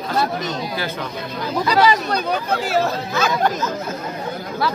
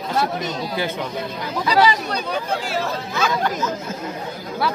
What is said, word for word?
Buque solo.